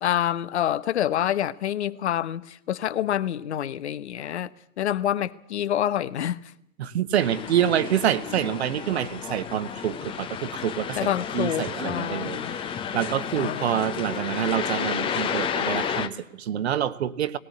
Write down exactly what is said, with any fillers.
ตาม เอ่อ ถ้าเกิดว่าอยากให้มีความรสชาติอูมามิหน่อย อะไรอย่างเงี้ย แนะนำว่า Maggi ก็อร่อย นะ ใส่ Maggi ลงไป คือใส่ ใส่ลงไปนี่คือหมายถึงใส่ตอนคลุกหรือเปล่า? ก็คือคลุกแล้วก็ใส่ ตอนคลMaggi ุใส่ก อะไรใชลงไปเลย ่ แล้วก็คือพอหลังจากนั้นอะเราจะ เสร็จ สมมุติว่าเราคลุกเรียบ ร้อย